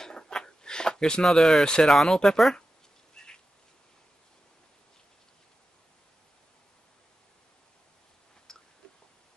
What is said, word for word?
Here's another serrano pepper.